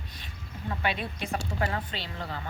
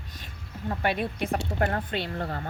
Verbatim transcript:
ਹੁਣ ਆਪਾਂ ਇਹਦੇ ਉੱਤੇ ਸਭ ਤੋਂ ਪਹਿਲਾਂ ਫਰੇਮ ਲਗਾਵਾਂਗੇ।